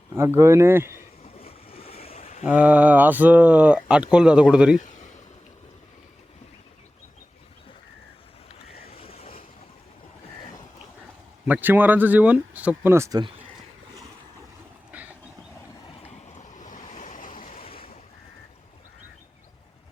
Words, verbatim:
गळणे असं अटकवलं जातं कुठंतरी. मच्छीमारांचं जीवन सोपं नसतं.